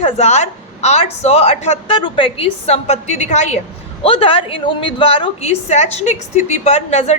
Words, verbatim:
हजार आठ सौ अठहत्तर रुपए की संपत्ति दिखाई है। उधर इन उम्मीदवारों की शैक्षणिक स्थिति पर नजर